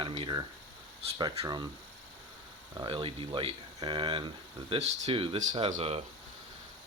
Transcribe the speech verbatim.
nanometer spectrum uh, L E D light. And this too, this has a